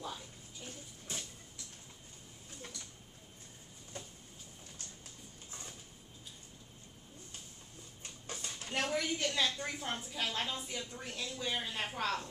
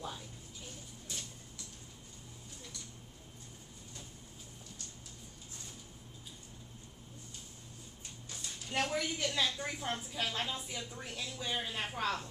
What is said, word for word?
Why? Change it. Now, where are you getting that three from, Takayla? I don't see a three anywhere in that problem.